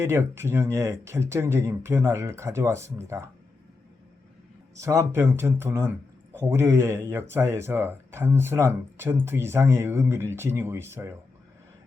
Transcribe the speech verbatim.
세력 균형에 결정적인 변화를 가져왔습니다. 서한평 전투는 고구려의 역사에서 단순한 전투 이상의 의미를 지니고 있어요.